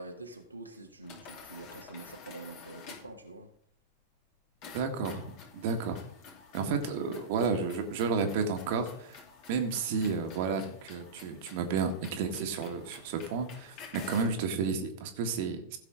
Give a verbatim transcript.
Surtout si tu... D'accord, d'accord. Et en fait, euh, voilà, je, je- je le répète encore, même si, euh, voilà, que tu, tu m'as bien éclairci sur le, sur ce point, mais quand même, je te félicite parce que c'est